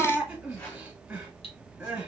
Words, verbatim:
Uh, uh.